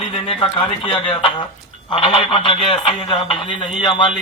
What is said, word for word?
देने का कार्य किया गया था। अभी भी कुछ जगह ऐसी है जहाँ बिजली नहीं है। मान